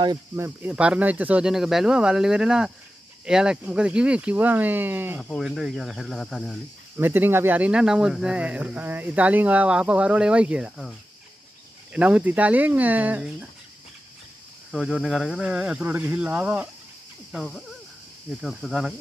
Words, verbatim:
පරණ වෙච්ච සෝජන එක බැලුවා වලලි වෙරලා එයාලා මොකද කිව්වේ කිව්වා මේ අපෝ වෙන්නේ කියලා හැරිලා කතා නෙවෙයි මෙතනින් අපි අරින්න නමුත් ඉතාලියෙන් ආපහු හරවල එවයි කියලා ඔව් නමුත් ඉතාලියෙන් සෝජෝන් එක අරගෙන ඇතුළට ගිහිල්ලා ආවා ඒක ප්‍රධාන